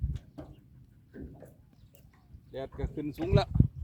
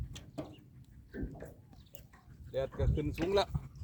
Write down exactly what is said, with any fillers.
แดดก็ขึ้นสูงแล้ว